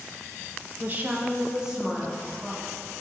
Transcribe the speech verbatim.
The shadow of a smile crossed